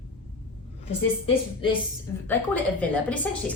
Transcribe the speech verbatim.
Because this, this, this, they call it a villa, but essentially it's